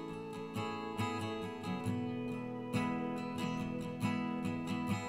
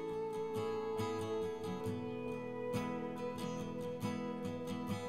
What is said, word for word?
(no speech)